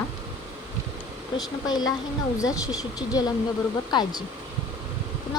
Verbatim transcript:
प्रश्न पहिला आहे, नवजात शिशूची जन्मल्याबरोबर काळजी.